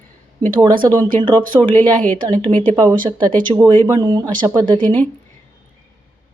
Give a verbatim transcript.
मी थोडासा दोन तीन ड्रॉप सोडलेले आहेत आणि तुम्ही ते पाहू शकता त्याची गोळी बनवून अशा पद्धतीने